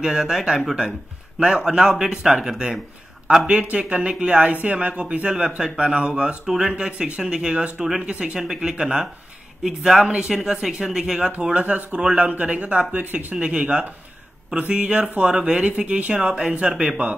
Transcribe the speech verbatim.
दिया जाता है टाइम टू टाइम। ना अपडेट स्टार्ट करते हैं। अपडेट चेक करने के लिए आईसीएमआई को ऑफिशियल वेबसाइट पर आना होगा। स्टूडेंट का एक सेक्शन दिखेगा, स्टूडेंट के सेक्शन पे क्लिक करना। एग्जामिनेशन का सेक्शन दिखेगा, थोड़ा सा स्क्रॉल डाउन करेंगे तो आपको एक सेक्शन दिखेगा, procedure for verification of answer paper.